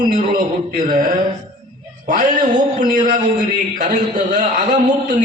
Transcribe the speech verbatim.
ನೀರೊಳಗೆ ಹುಟ್ಟಿದ ಹೊಳ್ಳಿ ಉಪ್ಪು ನೀರಾಗ ಹೋಗಿರಿ ಕರಗುತ್ತದ ಅದ ಮುತ್ತು